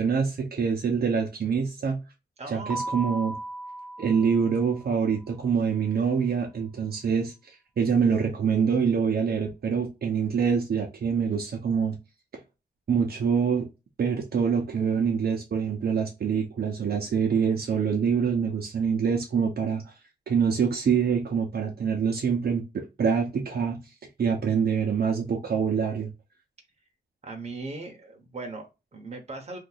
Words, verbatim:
mencionaste, que es el del alquimista, ya que es como el libro favorito como de mi novia, entonces ella me lo recomendó y lo voy a leer, pero en inglés, ya que me gusta como mucho ver todo lo que veo en inglés, por ejemplo, las películas o las series o los libros me gustan en inglés como para que no se oxide y como para tenerlo siempre en pr- práctica y aprender más vocabulario. A mí, bueno, me pasa